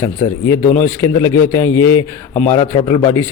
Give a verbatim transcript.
Sensor, ये दोनों इसके अंदर लगे होते हैं। ये हमारा थ्रॉटल बॉडी